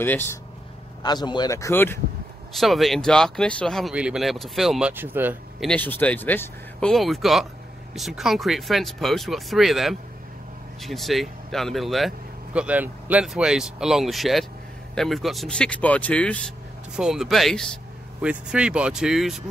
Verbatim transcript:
with this as and when I could. Some of it in darkness, so I haven't really been able to film much of the initial stage of this. But what we've got is some concrete fence posts. We've got three of them, as you can see down the middle there. We've got them lengthways along the shed. Then we've got some six by twos to form the base, with three by twos